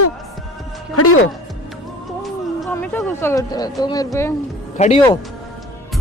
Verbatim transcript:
खड़ी हो। तुम हमेशा गुस्सा करते रहते हो मेरे पे। खड़ी हो।